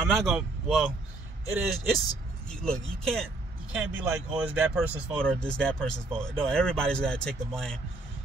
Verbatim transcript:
I'm not gonna. Well, it is. It's look. You can't. You can't be like, oh, it's that person's fault or this that person's fault. No, everybody's got to take the blame.